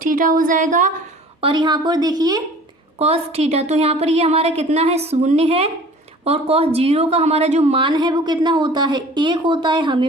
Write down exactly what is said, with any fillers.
Theta हो जाएगा। और यहाँ पर देखिए कॉस थीटा, तो यहाँ पर ये हमारा कितना है, शून्य है। और कॉस जीरो का हमारा जो मान है वो कितना होता है, एक होता है। हमें